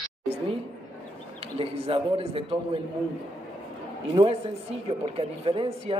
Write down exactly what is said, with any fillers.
Legisladores de todo el mundo. Y no es sencillo porque, a diferencia